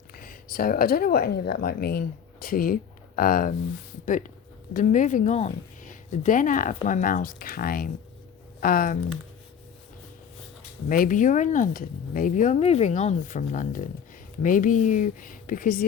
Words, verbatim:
So I don't know what any of that might mean to you, um, but the moving on. Then out of my mouth came, um, maybe you're in London, maybe you're moving on from London, maybe you, because the